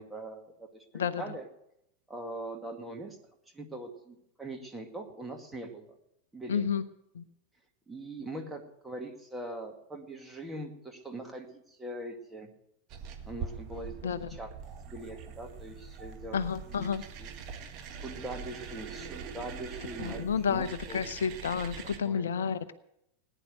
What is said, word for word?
про, то есть Да-да-да. прилетали э, до одного места, а почему-то вот конечный итог у нас не было билета. Мгм. И мы, как говорится, побежим, то, чтобы находить э, эти... Нам нужно было Да-да. распечатать билеты, да, то есть э, сделать Ага, ага. физически. Куда бежим, сюда бежим, Ну да, это один такая суета, она так утомляет.